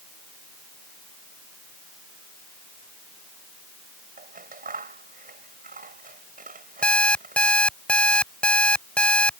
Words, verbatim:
(no speech)